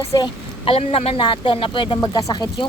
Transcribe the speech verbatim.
Kasi alam naman natin na pwede magkasakit yung